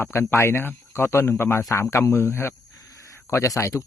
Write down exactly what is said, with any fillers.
ลับกันไปนะครับก็ต้นหนึ่งประมาณสามกำมือนะครับก็จะใส่ทุก